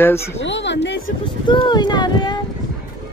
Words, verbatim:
ओ भन्दैछु कस्तो हैन यार